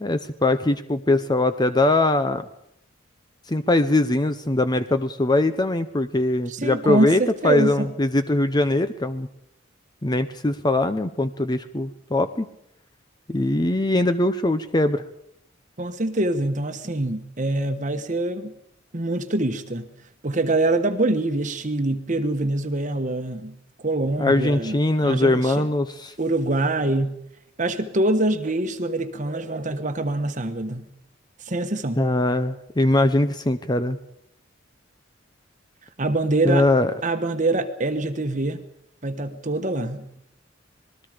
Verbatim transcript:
É, se pá aqui, tipo, o pessoal até da. Sim, países vizinhos assim, da América do Sul aí também, porque já Sim, com aproveita, faz um certeza. visita o Rio de Janeiro, que é um. Nem preciso falar, né? Um ponto turístico top. E ainda vê o show de quebra. Com certeza. Então, assim, é, vai ser muito turista. Porque a galera da Bolívia, Chile, Peru, Venezuela, Colômbia, Argentina, os Argentina, hermanos. Uruguai. Eu acho que todas as gays sul-americanas vão estar em Copacabana sábado. Sem exceção. Ah, eu imagino que sim, cara. A bandeira, Ah, a bandeira L G T B vai estar toda lá.